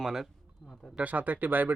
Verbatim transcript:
মানের এটার সাথে একটি ভাইব্রেট